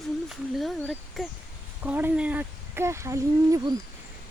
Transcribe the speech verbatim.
Full full ഇവിടെയൊക്കെ കോടനൊക്കെ അലിഞ്ഞു പോന്നു.